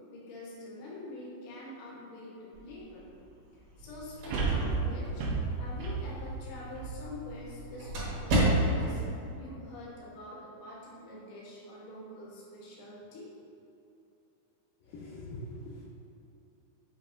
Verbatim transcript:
because the memory can outweigh the label. So, speaking of which, have you ever traveled somewhere specific because you heard about a particular dish or local specialty?